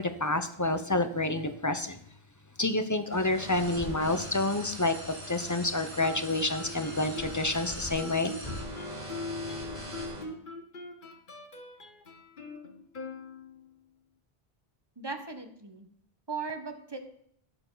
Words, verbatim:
the past while celebrating the present. Do you think other family milestones like baptisms or graduations can blend traditions the same way? Definitely. For bapti-